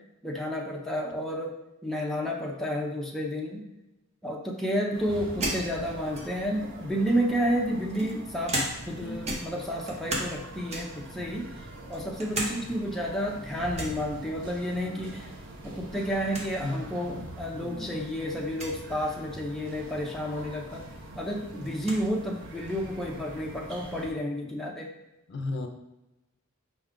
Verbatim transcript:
बिठाना पड़ता है और नहलाना पड़ता है दूसरे दिन। और तो केयर तो कुत्ते ज़्यादा मांगते हैं। बिल्ली में क्या है कि बिल्ली साफ खुद मतलब साफ़ सफाई तो रखती है खुद से ही, और सबसे बड़ी चीज़ कि वो ज़्यादा ध्यान नहीं मांगती। मतलब ये नहीं कि कुत्ते क्या है कि हमको लोग चाहिए, सभी लोग पास में चाहिए, नहीं परेशान होने लगता। अगर बिजी हो तब बिल्लियों को कोई फर्क नहीं पड़ता, वो पड़ी रहेंगी किनारे। हाँ।